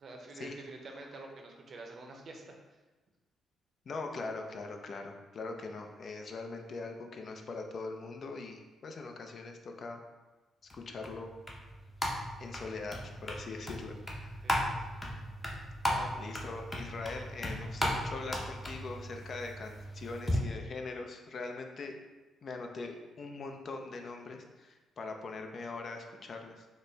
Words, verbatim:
O sea, sí, Sí, definitivamente algo que no escucharías en una fiesta. no, claro, claro, claro, claro que no. Es realmente algo que no es para todo el mundo y pues en ocasiones toca escucharlo en soledad, por así decirlo. Sí. Wow. Listo, Israel, eh, me gustó mucho hablar contigo acerca de canciones y de géneros. Realmente me anoté un montón de nombres para ponerme ahora a escucharlos.